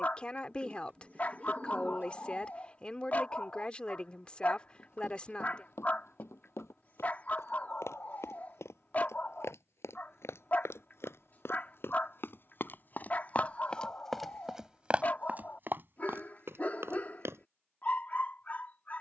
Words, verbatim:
It cannot be helped," he coldly said, inwardly congratulating himself. "Let us not doubt."